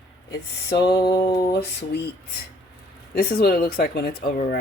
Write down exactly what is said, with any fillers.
It's so sweet. This is what it looks like when it's overripe.